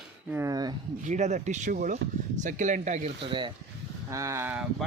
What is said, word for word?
ಗಿಡದ ಟಿಶ್ಯೂಗಳು ಸಕ್ಯುಲೆಂಟ್ ಆಗಿರ್ತದೆ.